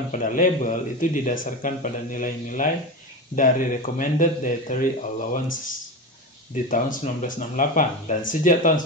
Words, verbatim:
pada label itu didasarkan pada nilai-nilai dari Recommended Dietary Allowances di tahun seribu sembilan ratus enam puluh delapan, dan sejak tahun